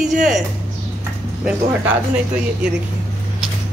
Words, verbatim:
चीज है, मैं इनको हटा दूं नहीं तो ये ये देखिए